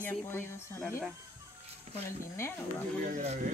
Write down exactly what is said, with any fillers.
haya sí, podido pues, salir por el dinero.